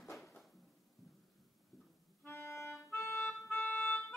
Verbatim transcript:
(no speech)